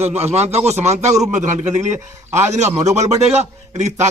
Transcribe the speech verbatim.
असमानता को समानता के रूप में ग्रहण करने के लिए आज इनका मनोबल बढ़ेगा, इनकी